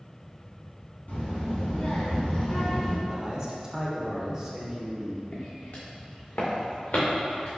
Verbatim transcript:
The highest tide marks in Puerto Rico.